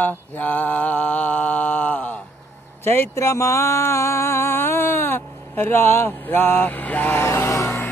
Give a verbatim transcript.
चैत्रमा रा रा रा